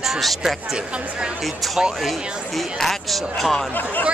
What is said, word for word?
perspective. He, ta he, he acts upon